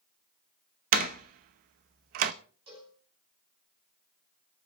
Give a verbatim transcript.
(no speech)